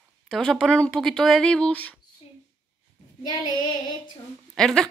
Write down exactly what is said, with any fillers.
¿Te vas a poner un poquito de Dibus? Sí. Ya le he hecho. ¿Es de